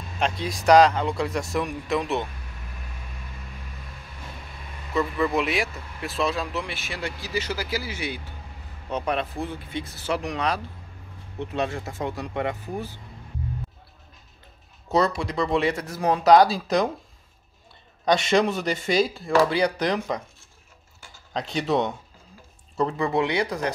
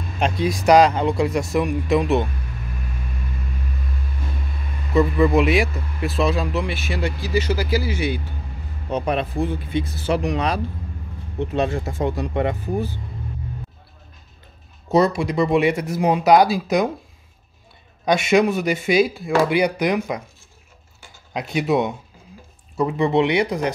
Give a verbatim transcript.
Aqui está a localização então do corpo de borboleta. O pessoal já andou mexendo aqui, deixou daquele jeito. Ó, o parafuso que fixa só de um lado, o outro lado já está faltando parafuso. Corpo de borboleta desmontado então. Achamos o defeito. Eu abri a tampa aqui do corpo de borboletas, é